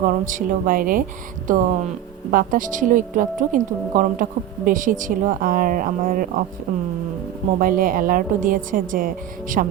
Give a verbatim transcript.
গরম ছিল বাইরে, তো বাতাস ছিল একটু একটু, কিন্তু গরমটা খুব বেশি ছিল। আর আমার মোবাইলে অ্যালার্টও দিয়েছে যে সামনে